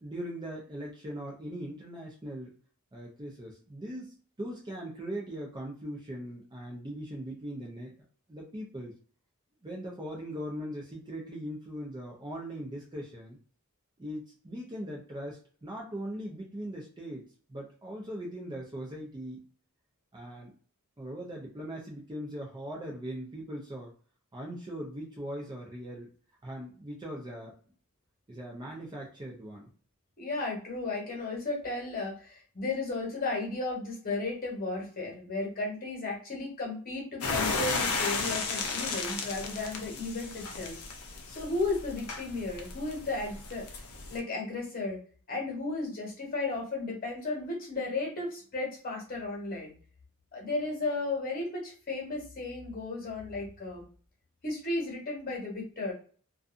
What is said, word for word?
during the election or any international uh, crisis. These tools can create a confusion and division between the ne- the peoples. When the foreign governments secretly influence the online discussion, it's weaken the trust not only between the states but also within the society. And moreover, the diplomacy becomes a harder when people are unsure which voice are real and which are the is a manufactured one. Yeah, true. I can also tell uh, there is also the idea of this narrative warfare where countries actually compete to control the story of an event rather than the event itself. So, who is the victim here? Who is the ag- like aggressor? And who is justified often depends on which narrative spreads faster online. Uh, There is a very much famous saying goes on like uh, history is written by the victor,